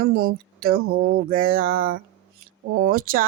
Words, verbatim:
मुक्त हो गया। ओ चा